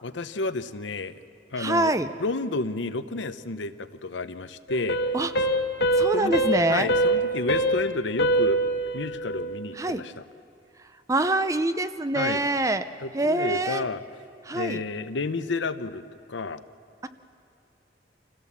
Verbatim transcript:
私はですね、あの、はい。ロンドンにろくねん住んでいたことがありまして、あ、そうなんでそのすね。はい、その時ウエストエンドでよくミュージカルを見に行ってはい。ました。ああ、いいですはい。ね。へ例ええ。ば、はい。えーレ・ミゼラブルとか、あ、